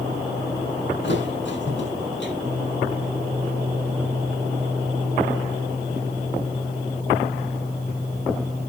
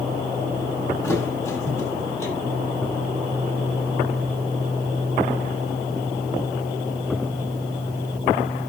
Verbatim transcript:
(no speech)